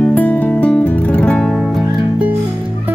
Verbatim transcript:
(no speech)